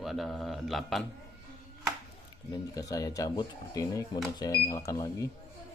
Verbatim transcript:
ada delapan. Dan jika saya cabut seperti ini, kemudian saya nyalakan lagi,